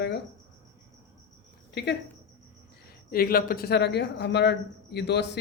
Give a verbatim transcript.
जाएगा। ठीक है, एक लाख पच्चीस हज़ार आ गया हमारा, ये दो अस्सी